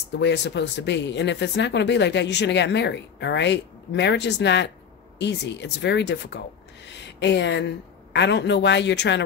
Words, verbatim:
the way it's supposed to be. And if it's not going to be like that, you shouldn't have got married, all right? Marriage is not easy. It's very difficult. And I don't know why you're trying to